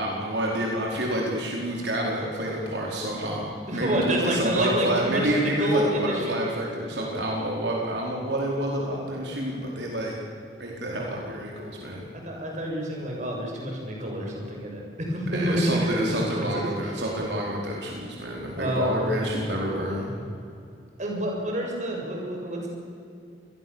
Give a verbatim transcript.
I have no idea, but I feel like the shoes gotta play a part somehow. Maybe well, just like, like, like, like, maybe maybe like a blood flat effect or something. I don't know what. I don't know what it was about them shoes, but they like make the hell out of your ankles, man. I thought, I thought you were saying like, oh, there's too much nickel or something in it. There's something, there's something wrong with it. Something wrong with them shoes, man. The big baller brand shoes never burn. And what what is the what, what's